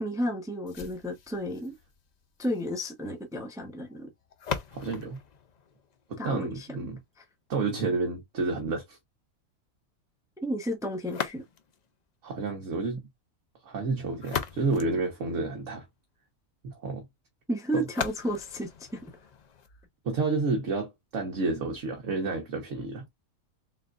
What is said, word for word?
你看我记得我的那个最最原始的那个雕像就在那里，好像有。我大尾象、嗯，但我就记得那边就是很冷。哎、欸，你是冬天去？好像是，我就还是秋天，就是我觉得那边风真的很大。然后你是不是挑错时间？我挑就是比较淡季的时候去啊，因为那里比较便宜啊。